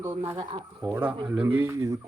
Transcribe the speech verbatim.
തോന്നുന്നത്. അല്ലെങ്കിൽ ഇത്